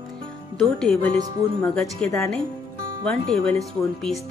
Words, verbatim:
दो table spoon मगज के दाने, वन टेबल स्पून पिस्ता,